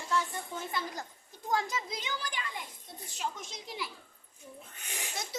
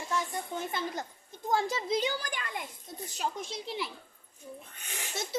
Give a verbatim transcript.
आता असं कोणी सांगितलं की तू आमच्या व्हिडिओ मध्ये आलाय तर तू शॉक होशील की नाही? तर